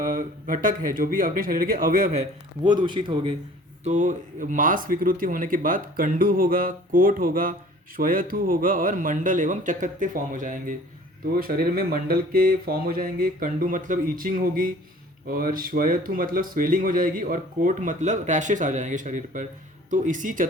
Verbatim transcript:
घटक है, जो भी अपने शरीर के अवयव है, वो दूषित हो गए। तो मांस विकृति होने के बाद कंडू होगा, कोट होगा, श्वयथु होगा और मंडल एवं चकत्ते फॉर्म हो जाएंगे। तो शरीर में मंडल के फॉर्म हो जाएंगे, कंडू मतलब ईचिंग होगी, और श्वयथु मतलब स्वेलिंग हो जाएगी, और कोट मतलब रैशेस आ जाएंगे शरीर पर। तो इसी